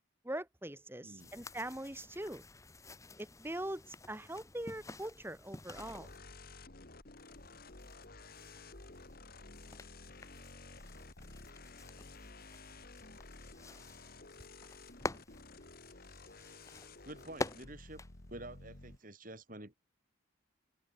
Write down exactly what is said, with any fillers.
workplaces, and families too. It builds a healthier culture overall. Good point. Leadership without ethics is just money.